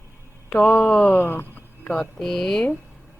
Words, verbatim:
ট, টতে